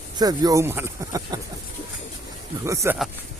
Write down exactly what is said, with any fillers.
Se vio mal. Cosa?